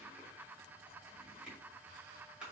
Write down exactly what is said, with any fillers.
(no speech)